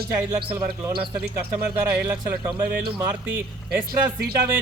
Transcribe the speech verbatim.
నుంచి ఐదు లక్షల వరకు లోన్ వస్తుంది. కస్టమర్ ధర ఏడు లక్షల తొంభై వేలు. మారుతి ఎస్ట్రా సీటా